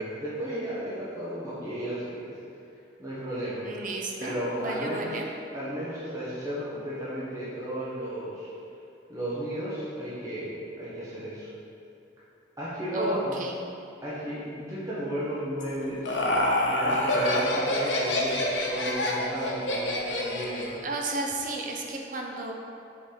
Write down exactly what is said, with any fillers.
Después ella arregla todo con hielos y listo, no hay problema. Listo, Pero al vale, menos vale. al menos, hasta deshacernos completamente de todos los los nidos, hay que hay que hacer eso. Aquí Ok. abajo hay que intenta mover los muebles lo más que puedas para que no se vaya a caer o algo, para no que no se vaya a caer. O sea, sí, es que cuando